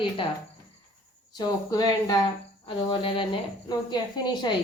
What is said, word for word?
കേട്ടോ ചോക്ക് വേണ്ട, അതുപോലെ തന്നെ നോക്കിയാൽ ഫിനിഷായി.